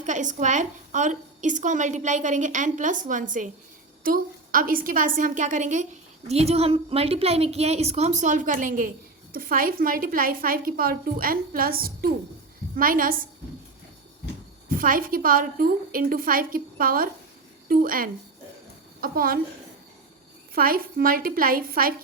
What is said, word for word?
का स्क्वायर और इसको मल्टीप्लाई करेंगे एन प्लस वन से। तो अब इसके बाद से हम क्या करेंगे, ये जो हम मल्टीप्लाई में किए हैं इसको हम सॉल्व कर लेंगे। तो फाइव मल्टीप्लाई फाइव की power to N plus two minus five की पावर टू इंटू फाइव की power to N upon five multiply five